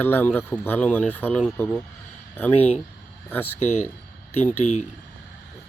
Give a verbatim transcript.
আল্লাহ আমরা খুব ভালো মানের ফলন পাবো। আমি আজকে তিনটি